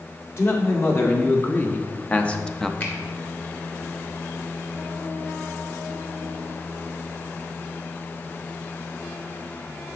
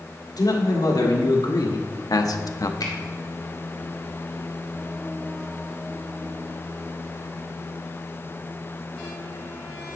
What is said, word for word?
Do not my mother and you agree? Asked Papa.